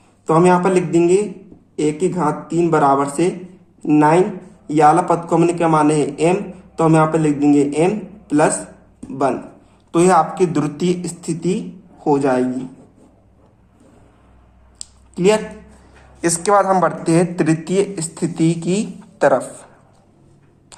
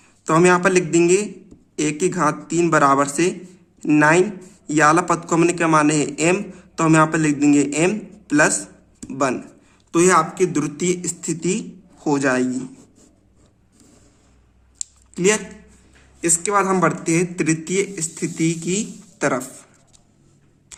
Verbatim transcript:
तो हम यहाँ पर लिख देंगे ए की घात तीन बराबर से नाइन, ये वाला पद को हमने क्या माने हैं एम, तो हम यहाँ पर लिख देंगे एम प्लस वन। तो यह आपकी द्वितीय स्थिति हो जाएगी। क्लियर। इसके बाद हम बढ़ते हैं तृतीय स्थिति की तरफ।